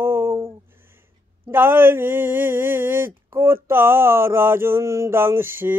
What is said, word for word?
날 믿고 따라준 당신